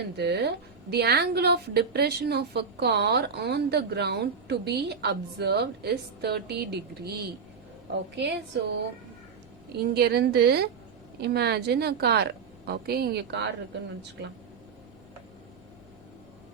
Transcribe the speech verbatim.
The angle of depression of a car on the ground to be observed is thirty degree. Okay, so இங்க இருந்து imagine a car. Okay, இங்க car இருக்குன்னு வெச்சுக்கலாம்.